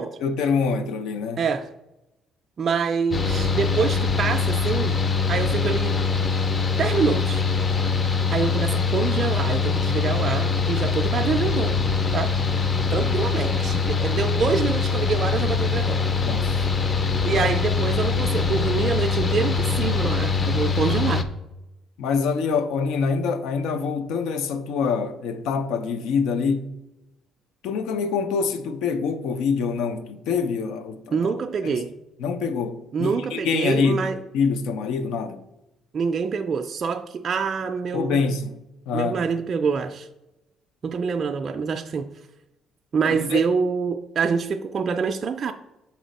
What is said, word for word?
E o termômetro ali, né? É. Mas depois que passa, assim, aí eu fico ali dez minutos. Aí eu começo a congelar, eu tenho que desligar o ar e já tô debaixo do edredom, tá? Tranquilamente. Deu dois minutos que eu liguei o ar, eu já botei o edredom. E aí depois eu não consigo dormir a noite inteira, impossível, não é? Eu vou congelar. Mas ali, ó, ô, Nina, ainda, ainda voltando a essa tua etapa de vida ali, tu nunca me contou se tu pegou Covid ou não. Tu teve a, a tua Nunca doença? peguei. Não pegou. Ninguém, Nunca ninguém peguei, ali, mas filhos, teu marido, nada. ninguém pegou. Só que, ah, Ô, meu, benção. meu Ah, marido pegou, acho. Não tô me lembrando agora, mas acho que sim. Mas eu, a gente ficou completamente trancado.